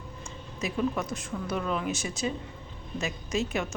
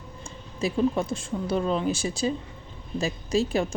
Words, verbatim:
দেখুন কত সুন্দর রং এসেছে, দেখতেই কত